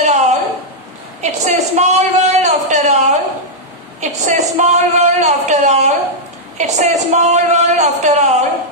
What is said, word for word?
all, it's a small world after all. It's a small world after all. It's a small world after all.